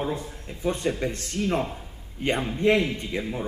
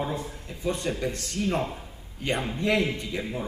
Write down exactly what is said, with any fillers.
e forse persino gli ambienti che